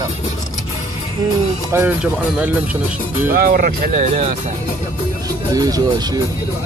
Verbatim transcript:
ايوا انت بقى ما معلمش انا شديت. اه وراك شحال هنا صاحبي. شديت واشير.